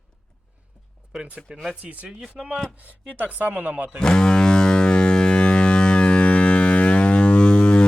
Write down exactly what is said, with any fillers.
В принципі, на цій їх немає. І так само на матові.